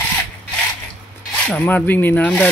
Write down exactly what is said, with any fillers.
สามารถวิ่งในน้ำได้